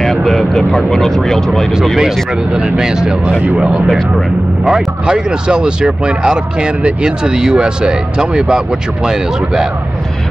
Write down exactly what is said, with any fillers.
And the, the Part one oh three ultralight is so U S. Basic rather than advanced uh, U L. Okay. That's correct. All right. How are you going to sell this airplane out of Canada into the U S A? Tell me about what your plan is with that.